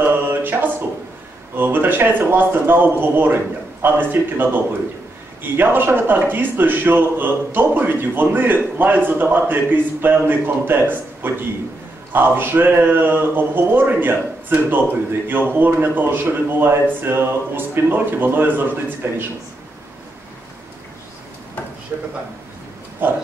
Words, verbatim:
часу витрачається, власне, на обговорення, а не стільки на доповіді. І я вважаю так дійсно, що доповіді, вони мають задавати якийсь певний контекст події. А вже обговорення цих доповідей і обговорення того, що відбувається у спільноті, воно є завжди цікавішим. Ще питання.